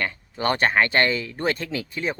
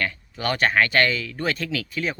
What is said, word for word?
เราจะหายใจด้วยเทคนิคที่เรียก